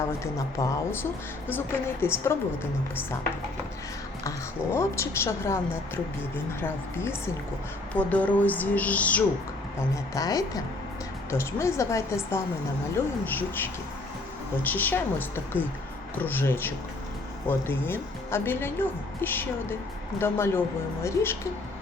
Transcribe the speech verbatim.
ставити на паузу, зупинитись, спробувати написати. А хлопчик, що грав на трубі, він грав пісеньку «По дорозі жук». Пам'ятаєте? Тож ми давайте з вами намалюємо жучки. Очищаємо ось такий кружечок. Один, а біля нього іще один. Домальовуємо ріжки